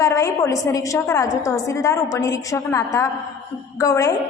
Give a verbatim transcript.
कारवाई पोलीस निरीक्षक राजू, तहसीलदार उपनिरीक्षक नाथा गवळे।